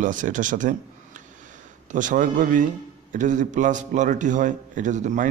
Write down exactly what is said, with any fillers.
আছে এটার সাথে। তো স্বাভাবিকভাবেই এটা যদি প্লাস পোলারিটি হয়, এটা যদি মাইনাস